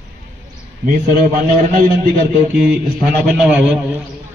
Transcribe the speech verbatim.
मी सर्व मान्यवरांना विनंती करतो की स्थानापन्न व्हावं.